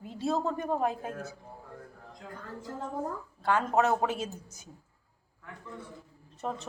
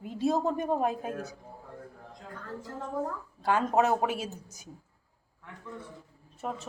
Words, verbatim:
Video করবি বা wifi গেছে? গান চালাবো না, গান পরে ওপরে গিয়ে দিচ্ছি। চল চল।